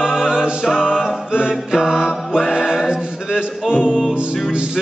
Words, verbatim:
Wash off the cobwebs, this old suit